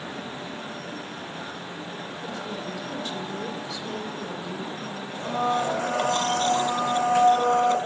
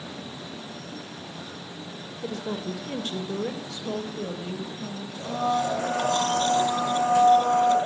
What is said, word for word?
Uh...